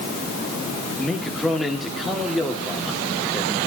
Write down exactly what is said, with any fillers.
Mika Cronin to Carl Johan.